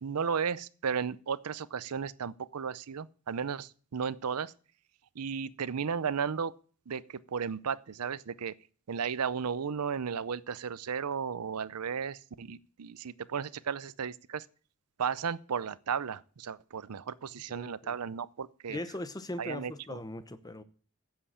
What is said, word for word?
no lo es, pero en otras ocasiones tampoco lo ha sido, al menos no en todas, y terminan ganando de que por empate, ¿sabes? De que en la ida uno uno, en la vuelta cero cero o al revés, y, y si te pones a checar las estadísticas, pasan por la tabla, o sea, por mejor posición en la tabla, no porque... Y eso, eso siempre me ha frustrado hecho... mucho, pero